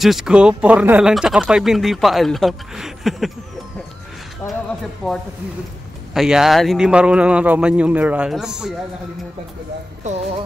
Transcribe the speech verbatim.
Diyos ko, four na lang tsaka five hindi pa alam. Ano kasi four? Ayan, hindi marunong ng Roman numerals. Alam ko yan, nakalimutan ko lang. Ito.